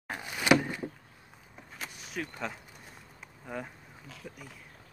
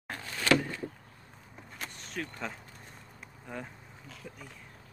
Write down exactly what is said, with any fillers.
Super. Uh, put the